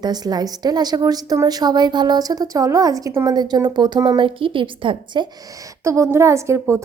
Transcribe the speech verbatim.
Das lifestyle. আশা করছি তোমরা সবাই ভালো আছো। তো চলো আজকে তোমাদের জন্য প্রথম আমার কি টিপস থাকছে। তো বন্ধুরা আজকের প্রথম